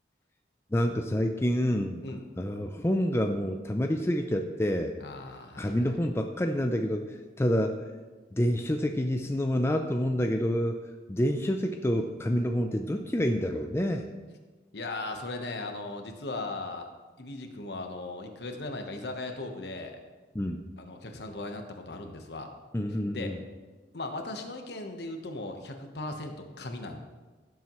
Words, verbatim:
なんか最近、うん。あの本がもう溜まりすぎちゃって、あ紙の本ばっかりなんだけど、ただ、電子書籍にするのもなと思うんだけど、電子書籍と紙の本ってどっちがいいんだろうね。ーいやー、それね、あの、実は、いびじ君は、あの、いっかげつぐらい前から居酒屋トークで、うん。あの、お客さんと話題になったことあるんですわ。うんうんうで、ん。まあ、私の意見で言うともうひゃくパーセント紙なの。